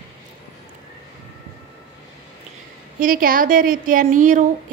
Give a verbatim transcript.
ಇದಕ್ಕೆ ಯಾವುದೇ ರೀತಿಯ ನೀರು